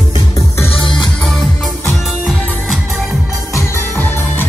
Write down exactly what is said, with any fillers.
(no speech)